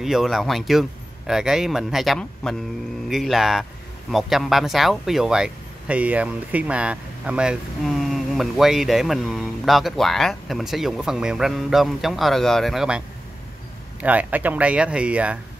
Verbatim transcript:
Ví dụ là Hoàng Chương rồi cái mình hai chấm mình ghi là một trăm ba mươi sáu, ví dụ vậy. Thì khi mà, mà mình quay để mình đo kết quả thì mình sẽ dùng cái phần mềm random.org này nè các bạn. Rồi ở trong đây á, thì